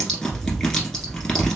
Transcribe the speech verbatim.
(no speech)